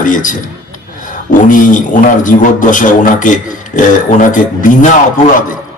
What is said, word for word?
দিয়েছেন। উনি ওনার জীবদ্দশায় ওনাকে ওনাকে বিনা অপরাধে